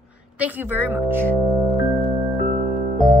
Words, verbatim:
Thank you very much.